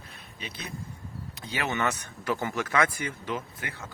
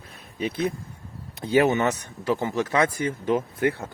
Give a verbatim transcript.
які є у нас до комплектації до цих